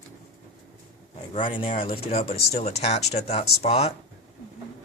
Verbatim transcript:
Like right in there, I lift it up, but it's still attached at that spot.